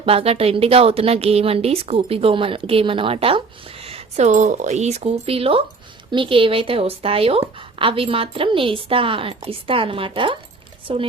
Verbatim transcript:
బాగా ట్రెండ్గా అవుతున్న గేమ్ అండి స్కూపీ గోమ గేమ్ అనమాట. సో ఈ స్కూపీలో మీకు ఏవైతే వస్తాయో అవి మాత్రం నేను ఇస్తా ఇస్తా అనమాట. సో